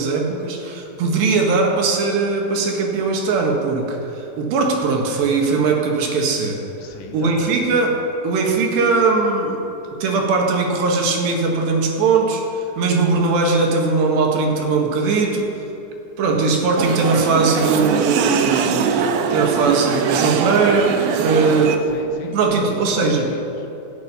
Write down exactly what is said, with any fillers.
épocas, poderia dar para ser, para ser campeão este ano, porque o Porto, pronto, foi, foi uma época para esquecer. Sim. O Benfica, o Benfica teve a parte ali com o Roger Schmidt a perder muitos pontos, mesmo o Bruno Lage ainda teve uma, uma altura em que tremeu um bocadito. Pronto, o Sporting teve a fase do, teve a fase do João Pereira, uh, pronto, ou seja,